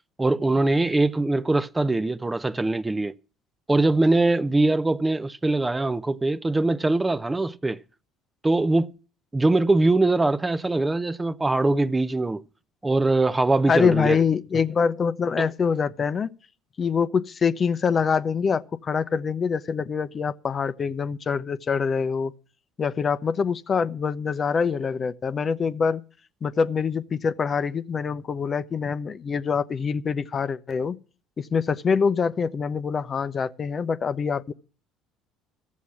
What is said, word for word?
और उन्होंने एक मेरे को रास्ता दे दिया थोड़ा सा चलने के लिए। और जब मैंने वीआर को अपने उस पे लगाया आंखों पे, तो जब मैं चल रहा था ना उस पे, तो वो जो मेरे को व्यू नजर आ रहा था, ऐसा लग रहा था जैसे मैं पहाड़ों के बीच में हूँ और हवा भी चल अरे रही है। भाई, एक बार तो मतलब तो ऐसे हो जाता है ना कि वो कुछ सेकिंग सा लगा देंगे, आपको खड़ा कर देंगे, जैसे लगेगा कि आप पहाड़ पे एकदम चढ़ चढ़ रहे हो। या फिर आप मतलब उसका न- नजारा ही अलग रहता है। मैंने तो एक बार मतलब मेरी जो टीचर पढ़ा रही थी, तो मैंने उनको बोला कि मैम ये जो आप हील पे दिखा रहे हो, इसमें सच में लोग जाते हैं? तो मैम ने बोला हाँ जाते हैं, बट अभी आप